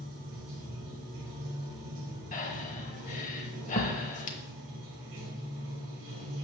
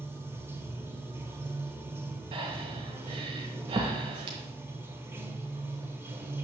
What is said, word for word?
(no speech)